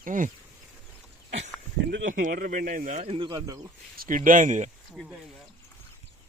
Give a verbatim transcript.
ఎందుకు motor bend అయిందా? ఎందుకు అడ్డావు? స్కిడ్ అయింది. స్కిడ్ అయిందా?